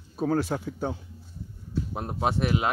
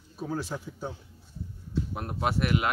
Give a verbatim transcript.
¿Cómo les ha afectado? Cuando pase el año